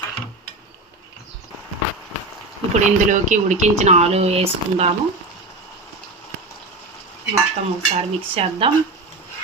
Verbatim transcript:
ఇప్పుడు ఇందులోకి ఉడికించిన ఆలు వేసుకుందాము. మొత్తం ఒకసారి మిక్స్ చేద్దాం.